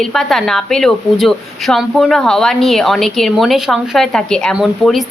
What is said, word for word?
বেলপাতা না পেলেও পুজো সম্পূর্ণ হওয়া নিয়ে অনেকের মনে সংশয় থাকে। এমন পরিস্থিতি